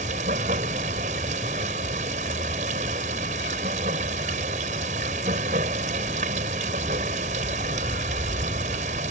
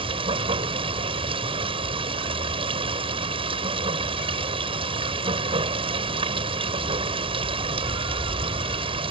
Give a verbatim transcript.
(no speech)